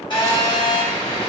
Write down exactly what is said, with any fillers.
(no speech)